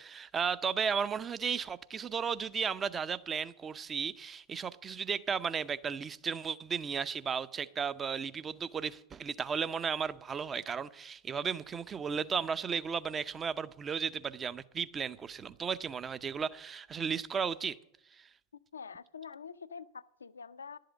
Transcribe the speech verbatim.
আহ, তবে আমার মনে হয় যে এই সবকিছু ধরো যদি আমরা যা যা প্ল্যান করছি এই সবকিছু যদি একটা মানে একটা লিস্টের মধ্যে নিয়ে আসি বা হচ্ছে একটা বা, লিপিবদ্ধ করে ফেলি তাহলে মনে হয় আমার ভালো হয়। কারণ এভাবে মুখে মুখে বললে তো আমরা আসলে এগুলো মানে একসময় আবার ভুলেও যেতে পারি যে আমরা কি প্ল্যান করছিলাম। তোমার কি মনে হয় যে এগুলো আসলে লিস্ট করা উচিত? হ্যাঁ, আসলে আমিও সেটাই ভাবছি যে আমরা